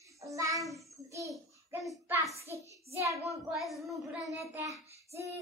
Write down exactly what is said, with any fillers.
lá, porque quando espaço, que se alguma coisa no planeta Terra, se